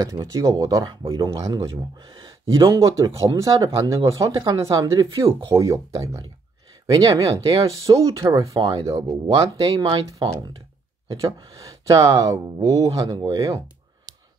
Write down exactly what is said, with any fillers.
같은 거 찍어보더라. 뭐 이런 거 하는 거지 뭐. 이런 것들 검사를 받는 걸 선택하는 사람들이 few, 거의 없다 이 말이야. 왜냐하면 they are so terrified of what they might find. 그렇죠? 자, 뭐 하는 거예요?